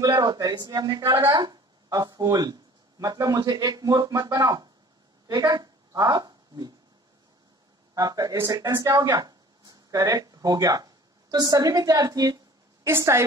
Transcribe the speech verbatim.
Singular होता है, इसलिए हमने क्या लगाया अ फूल, मतलब मुझे एक मूर्ख मत बनाओ, ठीक है। आप मी, आपका ए सेंटेंस क्या हो गया, करेक्ट हो गया। तो सभी विद्यार्थी इस टाइप